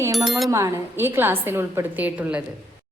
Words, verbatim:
നിയമങ്ങളുമാണ് ഈ ക്ലാസ്സിൽ ഉൾപ്പെടുത്തിയിട്ടുള്ളത്.